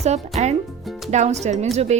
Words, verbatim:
up and down stair means जो